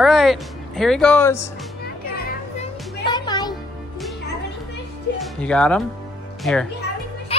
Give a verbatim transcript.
All right, here he goes. Bye-bye. Do we have any fish too? You got him? Here.